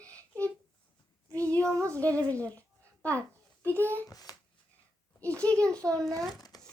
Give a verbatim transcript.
videomuz gelebilir. Bak bir de iki gün sonra